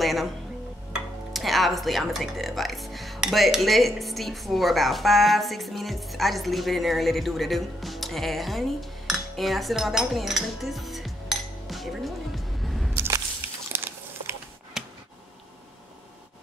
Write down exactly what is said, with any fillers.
Atlanta. And obviously I'm gonna take the advice. But let it steep for about five, six minutes. I just leave it in there and let it do what it do. And add honey. And I sit on my balcony and drink this every morning.